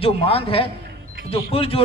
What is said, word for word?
जो मांग है, जो पुरजोर